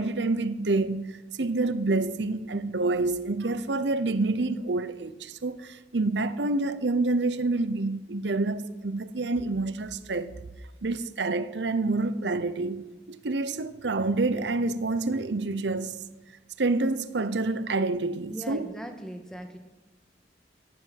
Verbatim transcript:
quality time with them, seek their blessing and advice, and care for their dignity in old age. So, impact on jo- young generation will be it develops empathy and emotional strength, builds character and moral clarity. It creates a grounded and responsible individuals, strengthens cultural identity. Yeah, So, exactly, exactly.